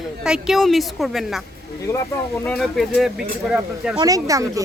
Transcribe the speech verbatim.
তাই কেউ মিস করবেন না। এগুলো আপনার অন্যান্য পেজে বিক্রি করে আপনার অনেক দাম কি